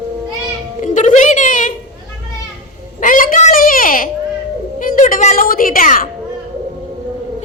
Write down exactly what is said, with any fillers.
എന്തൊരു ചെയ്യണേ? വെള്ളം കാളയേ എന്തുട്ട് വെള്ളം ഊതിട്ടാ?